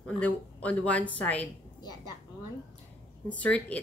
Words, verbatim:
on the on the one side. Yeah, that one. Insert it.